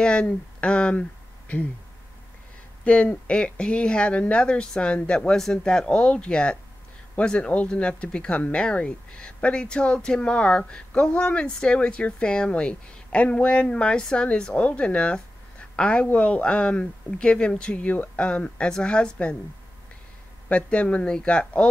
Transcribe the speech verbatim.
And um, then he had another son that wasn't that old yet, wasn't old enough to become married. But he told Tamar, go home and stay with your family. And when my son is old enough, I will um, give him to you um, as a husband. But then when they got old,